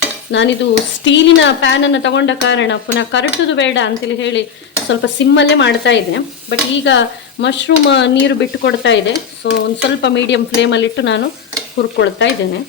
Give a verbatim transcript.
ನಾನಿದು ಸ್ಟೀಲಿನ ಪ್ಯಾನನ್ನು ತಗೊಂಡ ಕಾರಣ ಪುನಃ ಕರಟುದು ಬೇಡ ಅಂತೇಳಿ ಹೇಳಿ ಸ್ವಲ್ಪ ಸಿಮ್ಮಲ್ಲೇ ಮಾಡ್ತಾ ಇದೆ. ಬಟ್ ಈಗ ಮಶ್ರೂಮ್ ನೀರು ಬಿಟ್ಟು ಕೊಡ್ತಾ ಇದೆ. ಸೊ ಒಂದು ಸ್ವಲ್ಪ ಮೀಡಿಯಂ ಫ್ಲೇಮಲ್ಲಿಟ್ಟು ನಾನು ಹುರ್ಕೊಳ್ತಾ ಇದ್ದೇನೆ.